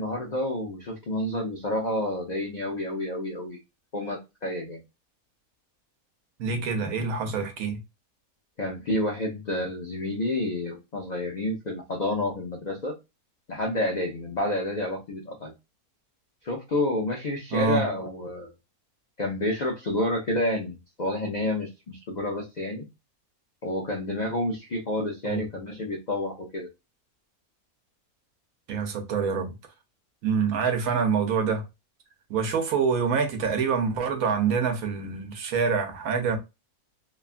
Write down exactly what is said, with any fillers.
النهاردة وشفت منظر بصراحة ضايقني أوي أوي أوي أوي فوق ما تتخيل يعني. ليه كده؟ ايه اللي حصل؟ احكيلي. كان في واحد آه، زميلي واحنا صغيرين في الحضانة وفي المدرسة لحد إعدادي. من بعد إعدادي علاقتي باتقطعت. شفته ماشي في اه. الشارع وكان بيشرب سيجارة كده يعني، بس واضح إن هي مش مش سيجارة بس يعني. وهو كان دماغه مش فيه خالص يعني، مم. وكان ماشي بيتطوح وكده. يا ستار يا رب. امم عارف انا الموضوع ده، بشوفه يوماتي تقريبا برضه عندنا في الشارع حاجة